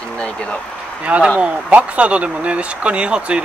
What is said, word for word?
しんないけど。いや、まあ、でもバックサイドでもねしっかりに発入れ